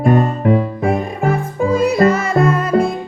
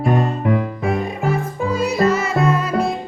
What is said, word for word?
Raspuy lalami